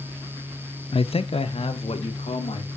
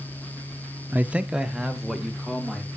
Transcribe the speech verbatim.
I think I have what you call my